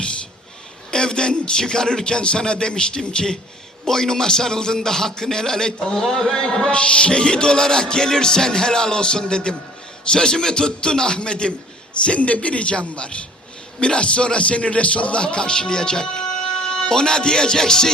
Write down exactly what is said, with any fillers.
Evden çıkarırken sana demiştim ki boynuma sarıldığında hakkını helal et. Şehit olarak gelirsen helal olsun dedim. Sözümü tuttun Ahmet'im. Sende bir can var. Biraz sonra seni Resulullah karşılayacak. Ona diyeceksin